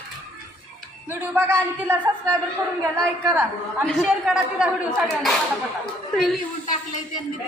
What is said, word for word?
Video बघा आणि तिला सबस्क्राईबर करून घ्या, लाईक करा आणि शेअर करा तिला व्हिडिओ सगळ्यांना पटापटा. टाकलंय त्यांनी.